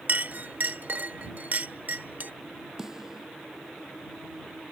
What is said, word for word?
(no speech)